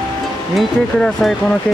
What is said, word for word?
見てください、この景